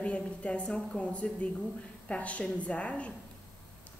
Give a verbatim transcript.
réhabilitation de conduite d'égout par chemisage.